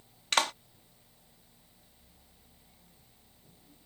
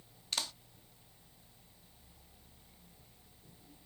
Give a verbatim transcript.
(no speech)